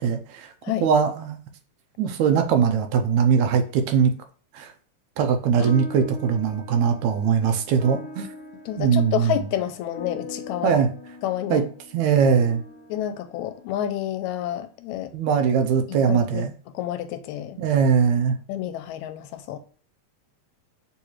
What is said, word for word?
で、ここはい。は、そういう中までは多分波が入ってきにく、高くなりにくいところなのかなとは思いますけど、本当うだ、ちょっと入ってん、ますもんね、内側はい、側に。はい、えで、なんかこう、周りが、えー周りがずっと山山にで、囲まれてて、ええ波が入らなさそう。